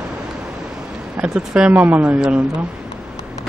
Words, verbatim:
Это твоя мама, наверное, да?